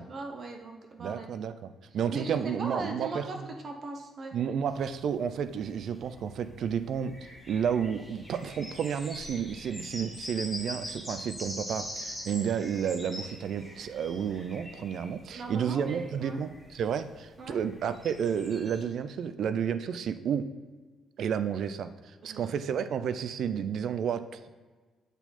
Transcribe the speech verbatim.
Ah ouais, donc voilà. D'accord, d'accord. Mais en tout Mais cas, je sais moi, pas, moi, dis-moi toi ce que tu en penses. Ouais. moi, perso, en fait, je, je pense qu'en fait, tout dépend là où. Premièrement, s'il s'il- s'il- s'il aime bien, c'est- enfin, si ton papa aime bien la, la bouffe italienne, euh, oui ou non, premièrement. Et Normalement, deuxièmement, tout mais ouais, dépend, c'est vrai. T- ouais. euh, Après, euh, la deuxième chose, la deuxième chose, c'est où il a mangé ça. Parce qu'en fait, c'est vrai qu'en fait, si c'est des, des endroits